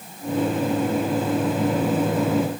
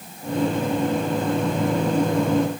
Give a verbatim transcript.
(no speech)